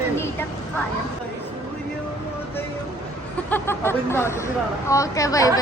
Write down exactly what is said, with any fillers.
Okay bye bye.